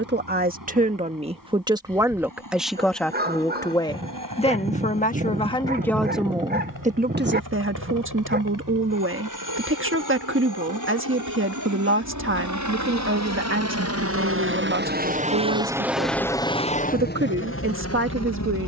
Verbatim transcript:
little eyes turned on me for just one look as she got up and walked away. Then, for a matter of a hundred yards or more, it looked as if they had fought and tumbled all the way. The picture of that kudu bull, as he appeared for the last time, looking over the ant heap where we were lost, was always before me. For the kudu, in spite of his wound,